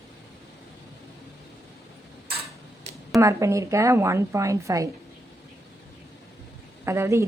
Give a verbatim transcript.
mark பண்ணியிருக்கேன் one point five, அதாவது